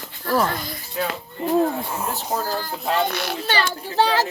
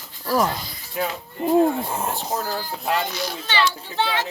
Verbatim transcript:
Oh. Now, in, uh, in this corner of the patio, we've got the cookout